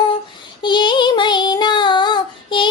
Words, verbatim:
ఏమైనా